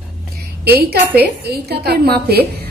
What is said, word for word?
এই কাপে এই কাপের মাপে